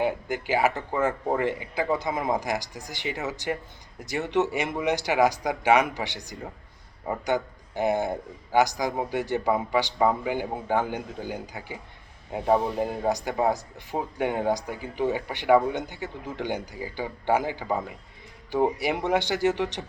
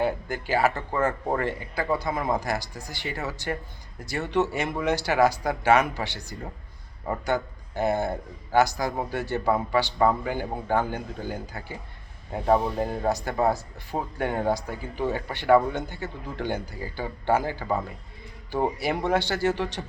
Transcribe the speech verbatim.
দেরকে আটক করার পরে একটা কথা আমার মাথায় আসতেছে, সেটা হচ্ছে যেহেতু অ্যাম্বুলেন্সটা রাস্তার ডান পাশে ছিল, অর্থাৎ রাস্তার মধ্যে যে বাম পাশ বাম লেন এবং ডান লেন দুটো লেন থাকে, ডাবল লেনের রাস্তায় বা ফোর্থ লেনের রাস্তায় কিন্তু এক পাশে ডাবল লেন থাকে, তো দুটো লেন থাকে, একটা ডানে একটা বামে। তো অ্যাম্বুলেন্সটা যেহেতু হচ্ছে